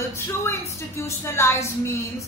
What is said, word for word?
Through institutionalized means,